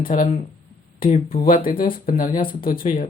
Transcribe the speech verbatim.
jalan dibuat itu sebenarnya setuju ya,